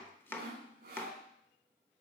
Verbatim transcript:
(no speech)